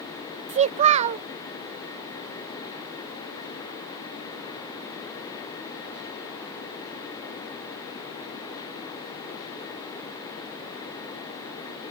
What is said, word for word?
Igual.